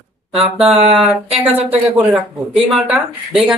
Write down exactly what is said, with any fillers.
আপনার এক হাজার টাকা করে রাখবো। এই মালটা দেখেন